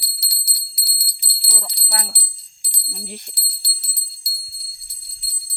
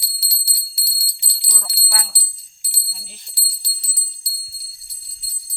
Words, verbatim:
போகிறோம் வாங்க மஞ்சிச்சு